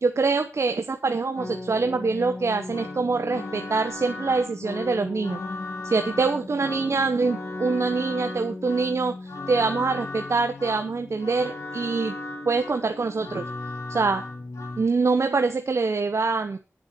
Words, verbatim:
Yo creo que esas parejas homosexuales más bien lo que hacen es como respetar siempre las decisiones de los niños. Si a ti te gusta una niña, una niña, te gusta un niño, te vamos a respetar, te vamos a entender y puedes contar con nosotros. O sea, no me parece que le deban